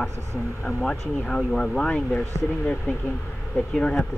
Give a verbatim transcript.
processing. I'm watching how you are lying there, sitting there thinking that you don't have to